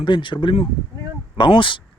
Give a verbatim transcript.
Ben, sir, buli mo. Ano yun? Bangus.